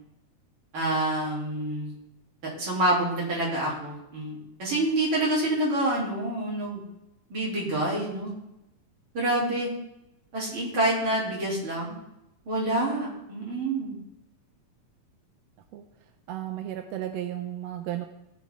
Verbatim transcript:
um, ta sumabog na talaga ako, hmm. Kasi hindi talaga sila nag-aano, nagbibigay 'no, grabe. As in kahit na bigas lang, wala, mm. Naku, ah, mahirap talaga yung mga gano'ng